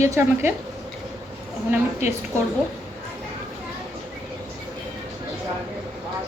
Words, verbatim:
দিয়েছে আমাকে, এখন আমি টেস্ট করব।